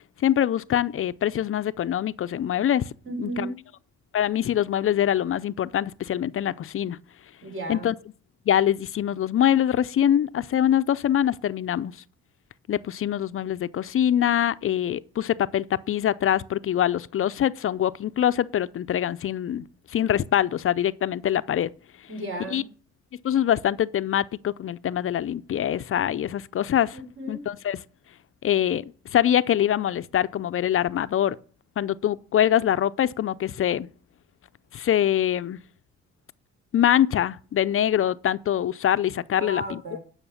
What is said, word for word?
Siempre buscan eh, precios más económicos en muebles. En Ujú. cambio, para mí sí los muebles era lo más importante, especialmente en la cocina. Ya. Entonces, ya les hicimos los muebles, recién hace unas dos semanas terminamos. Le pusimos los muebles de cocina, eh, puse papel tapiz atrás porque igual los closets son walk-in closet, pero te entregan sin, sin respaldo, o sea, directamente en la pared. Ya. Y mi esposo es bastante temático con el tema de la limpieza y esas cosas. Ujú. Entonces, eh, sabía que le iba a molestar como ver el armador. Cuando tú cuelgas la ropa es como que se, se mancha de negro, tanto usarla y sacarle la Ah, ok. pintura.